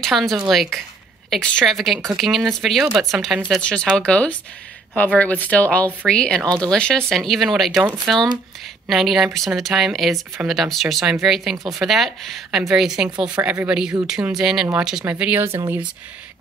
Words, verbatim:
tons of like extravagant cooking in this video, but sometimes that's just how it goes. However, it was still all free and all delicious, and even what I don't film, ninety-nine percent of the time is from the dumpster. So I'm very thankful for that. I'm very thankful for everybody who tunes in and watches my videos and leaves